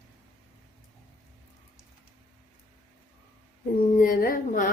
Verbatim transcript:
ഇങ്ങനെ